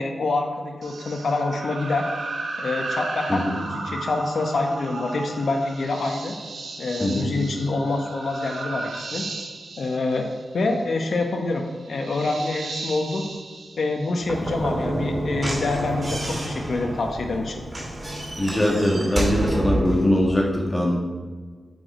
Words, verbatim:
E, o arkadaki o tını falan hoşuma giden. E, Çatlaklar şey, çalgısına saygı duyuyorum bu arada. Hepsinin bence yeri ayrı. E, müziğin içinde olmazsa olmaz yerleri var hepsinin. E, ve e, şey yapabilirim. E, öğrenmeye hevesim oldu. E, bunu şey yapacağım abi. Yani bir e, değerlendireceğim. Çok teşekkür ederim tavsiyelerin için. Rica ederim. Bence de sana uygun olacaktır Kaan.